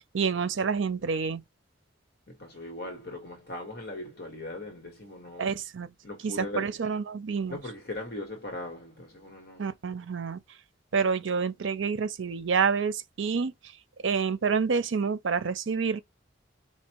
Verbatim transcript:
y en once las entregué. Me pasó igual, pero como estábamos en la virtualidad en décimo no, Exacto. no pude Quizás por ver. eso no nos No, porque vimos. es que eran videos separados, entonces uno no. Ajá. Pero yo entregué y recibí llaves y, en, pero en décimo, para recibir,